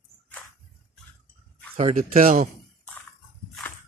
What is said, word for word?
It's hard to tell.